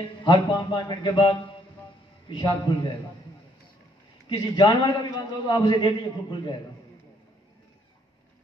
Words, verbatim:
हर पाँच पाँच मिनट के बाद पेशाब खुल जाएगा। किसी जानवर का भी बंद हो तो आप उसे दे दीजिए, खुल जाएगा।